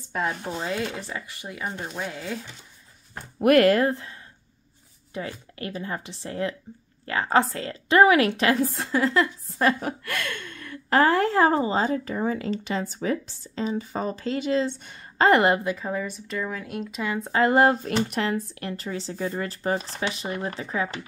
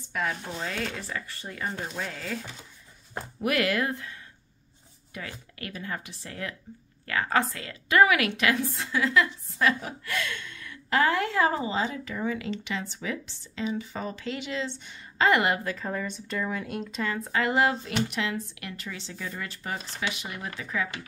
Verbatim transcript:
This bad boy is actually underway with, do I even have to say it? Yeah, I'll say it. Derwent Inktense. So I have a lot of Derwent Inktense whips and fall pages. I love the colors of Derwent Inktense. I love Inktense in Teresa Goodridge books, especially with the crappy